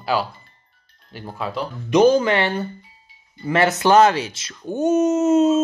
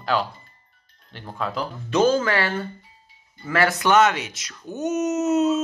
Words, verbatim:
Evo, vidimo kako je to. Domen Merslavić. Uuuu.